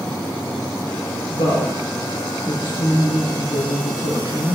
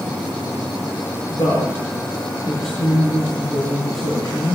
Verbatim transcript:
But it seems to be